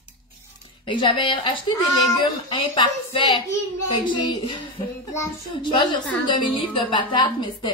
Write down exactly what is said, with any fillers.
Fait que j'avais acheté des légumes imparfaits. Fait que j'ai... Je pense que j'ai reçu une demi-livre de patates, mais c'était